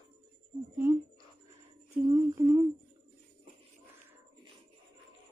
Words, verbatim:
Tingin, tingin, tingin.